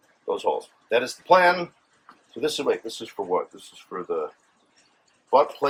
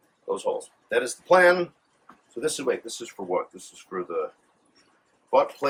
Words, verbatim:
those holes. That is the plan for this week. This is for what? This is for the butt plate.